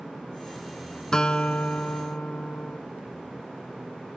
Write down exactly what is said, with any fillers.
(no speech)